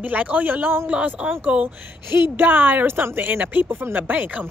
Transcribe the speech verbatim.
be like, oh, your long lost uncle, he died or something, and the people from the bank come